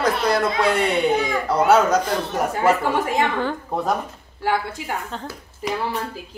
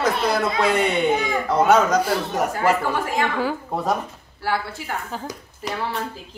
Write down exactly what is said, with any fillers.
Esto ya no puede ahorrar, ¿verdad? Pero es de las cuatro. ¿Cómo se llama? Uh-huh. ¿Cómo se llama? La cochita. Uh-huh. Se llama mantequilla.